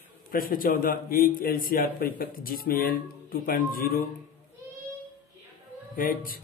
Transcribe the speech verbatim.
प्रश्न चौदह, एक एल सी आर परिपथ जिसमें L two point zero H